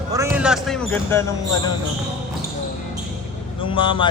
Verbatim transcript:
Parang yung last time, ganda nung ano, no? Nung mga